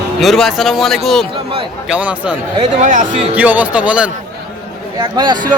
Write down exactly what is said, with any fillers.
নূর ভাই আসসালামু আলাইকুম, কেমন আছেন? এই তো ভাই আছি। কি অবস্থা বলেন? এক ভাই আসছিল